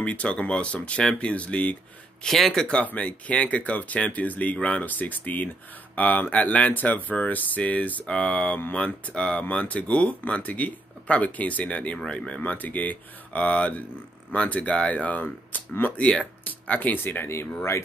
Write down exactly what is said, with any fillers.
Be talking about some Champions League. CONCACAF, man. CONCACAF Champions League round of sixteen. Um, Atlanta versus uh, Mont uh, Montego. Montegui. I probably can't say that name right, man. Montegui. Uh, Montegui. Um, Mo yeah, I can't say that name right.